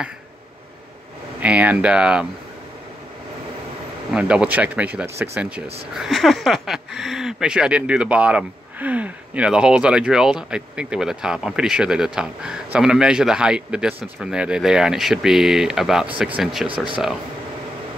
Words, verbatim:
and um, I'm going to double check to make sure that's six inches. Make sure I didn't do the bottom. You know, the holes that I drilled, I think they were the top. I'm pretty sure they're the top. So I'm going to measure the height, the distance from there to there, and it should be about six inches or so.